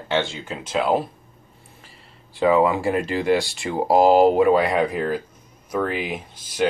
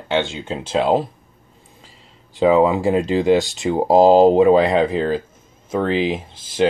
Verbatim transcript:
as you can tell. So I'm going to do this to all, what do I have here? three, six.